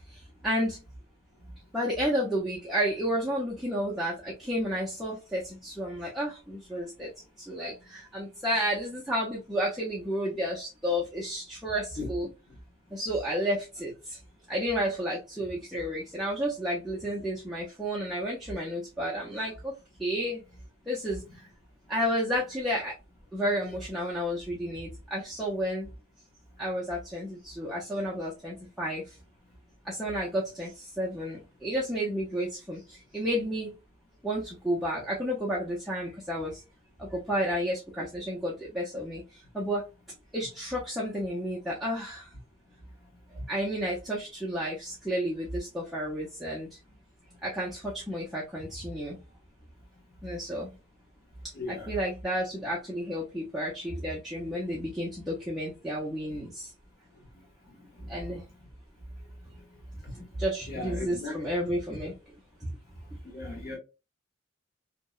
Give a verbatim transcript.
And by the end of the week, I it was not looking all that. I came and I saw thirty-two. I'm like, oh, which one is thirty-two? Like, I'm tired. This is how people actually grow their stuff. It's stressful. And so I left it. I didn't write for like two weeks, three weeks. And I was just like deleting things from my phone and I went through my notepad. I'm like, okay, this is. I was actually uh, very emotional when I was reading it. I saw when I was at twenty-two. I saw when I was at twenty-five. As soon as I got to twenty-seven, it just made me grateful. It made me want to go back. I couldn't go back at the time because I was occupied, and yes, procrastination got the best of me. But, but it struck something in me that, ah, I mean, I touched two lives clearly with this stuff I read, and I can touch more if I continue. And so I Yeah. feel like that would actually help people achieve their dream when they begin to document their wins and just Yeah. resist from Exactly. every from it. Yeah. Yeah.